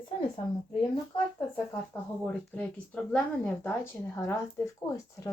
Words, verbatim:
Це не саме приємна карта, це карта говорить про якісь проблеми, невдачі, негаразди, в когось це